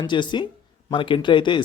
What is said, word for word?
చేసి మనకి ఎంట్రీ అయితే